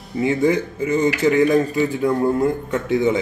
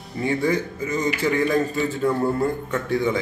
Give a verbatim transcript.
ഇനി ഇത് ഒരു ചെറിയ ലെങ്ത് വെച്ചിട്ട് നമ്മളൊന്ന് കട്ട് ചെയ്ത് കളയാം.